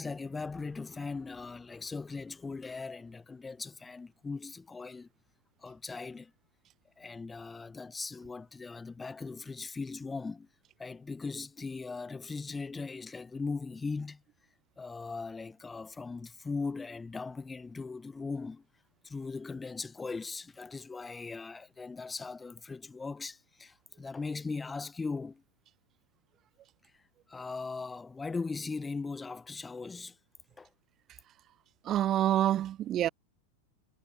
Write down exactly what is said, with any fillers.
like evaporator fan uh, like circulates cold air, and a condenser fan cools the coil outside. And uh, that's what the, the back of the fridge feels warm, right? Because the uh, refrigerator is like removing heat, uh, like uh, from the food and dumping it into the room through the condenser coils. That is why uh, then that's how the fridge works. So that makes me ask you, uh, why do we see rainbows after showers? Uh, yeah.